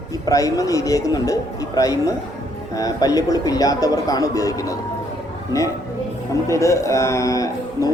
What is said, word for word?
ഈ പ്രൈം എന്ന് എഴുതിയേക്കുന്നുണ്ട്. ഈ പ്രൈം പല്ലിപ്പുളിപ്പില്ലാത്തവർക്കാണ് ഉപയോഗിക്കുന്നത്. പിന്നെ നമുക്കിത്